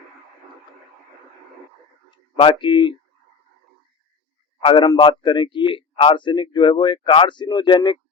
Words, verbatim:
बाकी अगर हम बात करें कि आर्सेनिक जो है वो एक कार्सिनोजेनिक